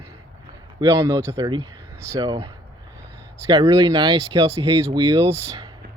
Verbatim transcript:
we all know it's a thirty. So it's got really nice Kelsey Hayes wheels.